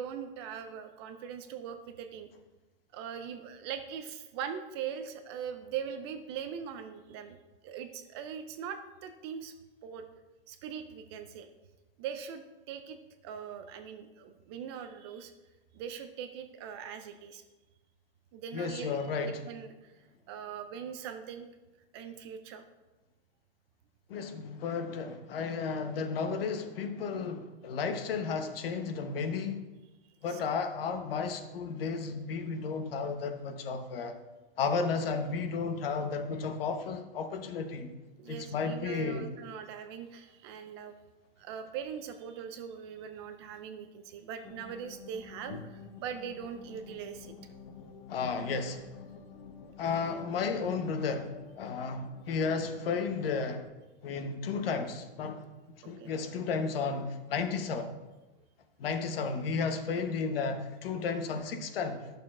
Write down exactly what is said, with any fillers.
don't have confidence to work with a team. Uh, if- like if one fails, uh, they will be blaming on them. It's uh, it's not the team sport spirit, we can say. They should take it. Uh, I mean, win or lose, they should take it uh, as it is. Then Yes, only you are they right. can uh, win something in future. Yes, but I uh, that nowadays people lifestyle has changed many. But I, on my school days, we, we don't have that much of uh, awareness, and we don't have that much of offer, opportunity. It Yes, we might were also be not having, and uh, uh, parent support also we were not having, we can say. But nowadays they have, but they don't utilize it. ah yes. Uh, my own brother, uh, he has failed uh, in two times. Not two, Okay. yes, two times on ninety-seven. ninety-seven. He has failed in uh, two times on six times.